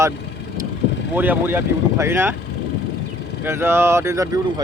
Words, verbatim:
बरिया बरिया भिउ दंखायोना डेन्जार डेन्जार भिउ दंखायो।